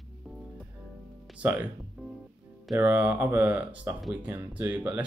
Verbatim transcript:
So there are other stuff we can do, but let's